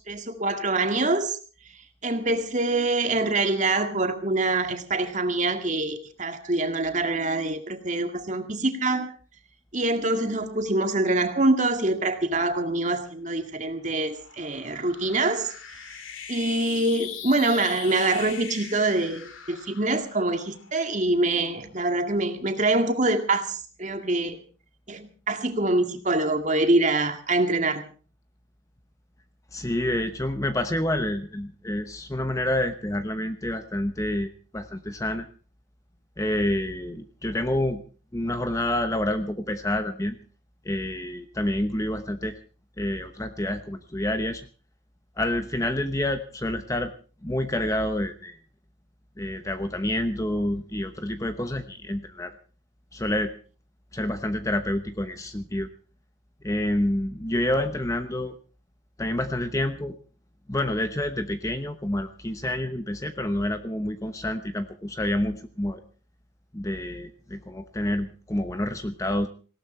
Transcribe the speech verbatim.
tres o cuatro años. Empecé en realidad por una expareja mía que estaba estudiando la carrera de profe de educación física y entonces nos pusimos a entrenar juntos y él practicaba conmigo haciendo diferentes eh, rutinas. Y bueno, me, me agarró el bichito de, del fitness, como dijiste, y me, la verdad que me, me trae un poco de paz. Creo que es casi como mi psicólogo poder ir a, a entrenar. Sí, de hecho me pasa igual, el- es una manera de despejar la mente bastante, bastante sana. Eh, yo tengo una jornada laboral un poco pesada también, eh, también he incluido bastantes eh, otras actividades como estudiar y eso. Al final del día suelo estar muy cargado de, de- de- de agotamiento y otro tipo de cosas y entrenar suele ser bastante terapéutico en ese sentido. Em, yo llevo entrenando también bastante tiempo. Bueno, de hecho desde pequeño, como a los quince años empecé, pero no era como muy constante y tampoco sabía mucho como de, de- de cómo obtener como buenos resultados